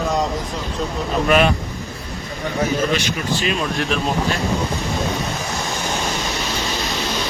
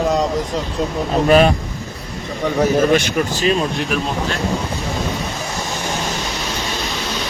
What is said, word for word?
আমরা প্রবেশ করছি মসজিদের মধ্যে।